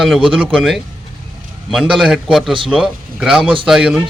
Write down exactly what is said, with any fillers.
వదులుకొని మండల హెడ్ క్వార్టర్స్లో గ్రామ స్థాయి నుంచి